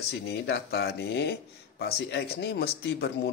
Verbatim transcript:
Sini data ni, paksi X ni mesti bermula